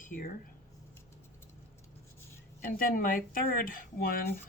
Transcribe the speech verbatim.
here. And then my third one,